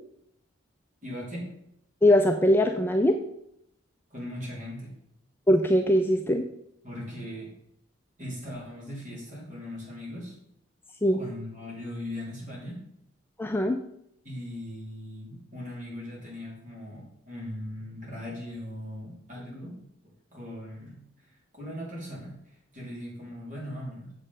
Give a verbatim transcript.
¿Iba a qué? ¿Te ibas a pelear con alguien? Con mucha gente, ¿Por qué? ¿Qué hiciste? porque estábamos de fiesta con unos amigos Sí. cuando yo vivía en España Ajá. y un amigo ya tenía como un raye o algo con, con una persona. Yo le dije como, bueno, vámonos.